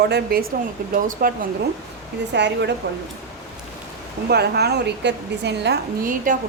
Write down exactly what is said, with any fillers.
Border பேஸில் உங்களுக்கு blouse part வந்துடும். இது சாரியோட பல்லு. ரொம்ப அழகான ஒரு இக்கத் டிசைனில் நீட்டாக